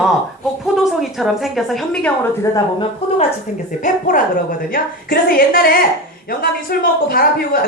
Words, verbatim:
어, 꼭 포도송이처럼 생겨서 현미경으로 들여다보면 포도같이 생겼어요. 페포라 그러거든요. 그래서 옛날에 영감이 술 먹고 바람 피우고